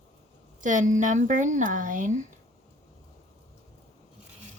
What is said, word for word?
The number nine